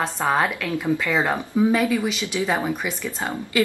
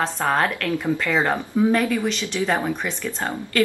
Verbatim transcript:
side and compared them. Maybe we should do that when Chris gets home. If